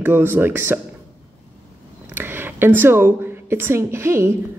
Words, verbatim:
It goes like so. And so it's saying, hey,